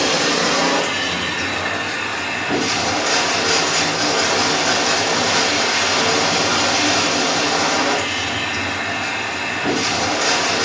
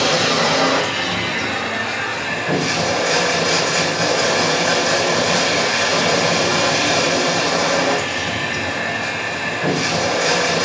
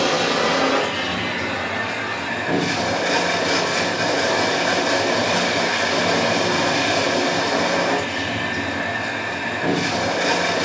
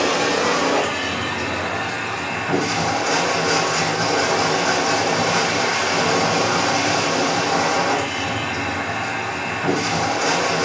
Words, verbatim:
(no speech)